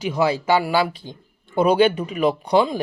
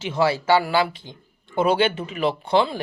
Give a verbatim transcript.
হয় তার নাম কি? রোগের দুটি লক্ষণ